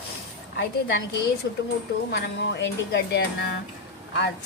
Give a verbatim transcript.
అయితే దానికి చుట్టుముట్టు మనము ఎండుగడ్డి అన్న